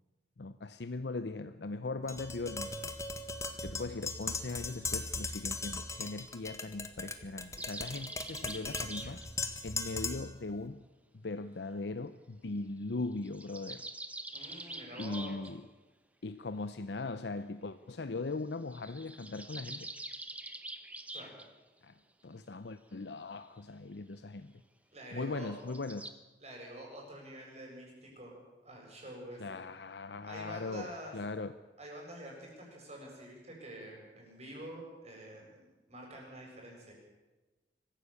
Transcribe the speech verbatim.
¿no? Así mismo les dijeron, la mejor banda en vivo del mundo. Yo te puedo decir, once años después lo siguen siendo. Qué energía tan impresionante. O sea, esa gente se salió de la tarima en medio de un verdadero diluvio, brother. Y, y como si nada, o sea, el tipo salió de una a mojarse y a cantar con la gente. Todos estábamos locos ahí viendo a esa gente. Muy buenos, muy buenos. Le agregó otro nivel de místico al show. Claro, hay bandas, claro. Hay bandas y artistas que son así, viste, que en vivo eh, marcan una diferencia.